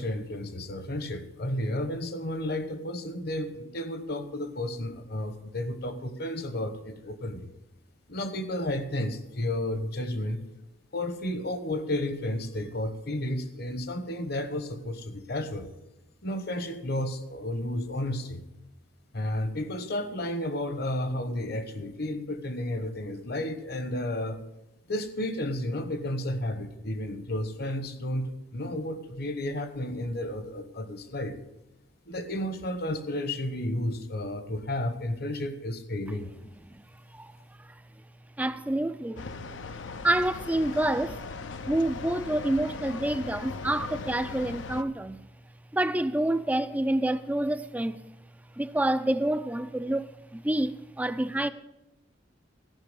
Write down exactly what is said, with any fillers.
influences uh, friendship. Earlier, when someone liked a person, they they would talk to the person. Uh, they would talk to friends about it openly. Now people hide things, fear judgment, or feel awkward telling friends they caught feelings in something that was supposed to be casual. No friendship loss or lose honesty. And people start lying about uh, how they actually feel, pretending everything is light, and uh, this pretense, you know, becomes a habit. Even close friends don't know what really happening in their other, other's life. The emotional transparency we used uh, to have in friendship is failing. Absolutely. I have seen girls who go through emotional breakdowns after casual encounters, but they don't tell even their closest friends because they don't want to look weak or behind.